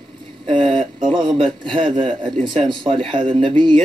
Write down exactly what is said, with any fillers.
رغبة هذا الإنسان الصالح هذا النبي